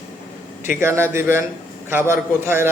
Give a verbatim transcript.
ঠিকানা দিবেন, খাবার কোথায়